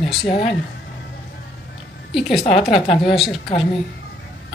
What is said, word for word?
me hacía daño y que estaba tratando de acercarme